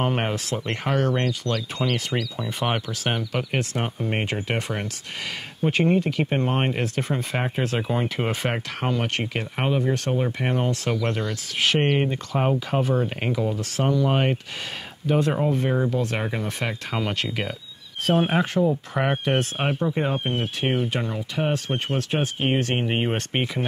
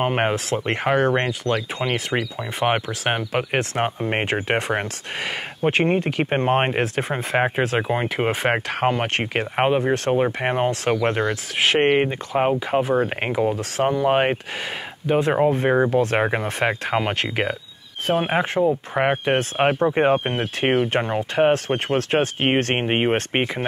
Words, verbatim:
at a slightly higher range, like twenty-three point five percent, but it's not a major difference. What you need to keep in mind is different factors are going to affect how much you get out of your solar panel. So whether it's shade, cloud cover, the angle of the sunlight, those are all variables that are going to affect how much you get. So in actual practice, I broke it up into two general tests, which was just using the U S B connector